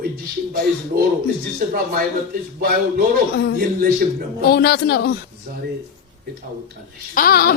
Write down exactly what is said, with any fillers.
እጅሽን ባይዝ ኖሮ እዚህ ስፍራ ማይመጥሽ ባይው ኖሮ የለሽም ነው። እውነት ነው። ዛሬ እጣ ወጣለሽ።